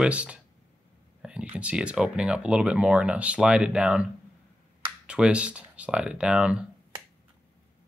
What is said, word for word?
twist, and you can see it's opening up a little bit more. Now slide it down, twist, slide it down,